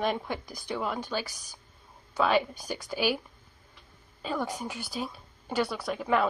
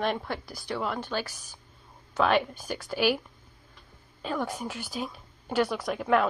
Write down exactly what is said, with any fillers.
then put the stove on to like five, six to eight. It looks interesting. It just looks like a mountain.